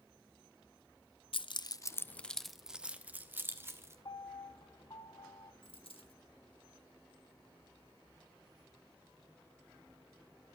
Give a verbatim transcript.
(no speech)